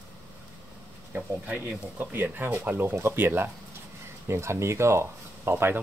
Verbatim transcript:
อย่างผมใช้เองผมก็เปลี่ยนห้าหกพันโลผมก็เปลี่ยนละอย่างคันนี้ก็ต่อไปต้อง